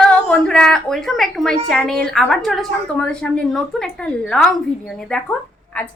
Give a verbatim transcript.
Hello বন্ধুরা, welcome back to my channel. আবার চলে আসলাম তোমাদের সামনে নতুন একটা লং ভিডিও নিয়ে। দেখো আজ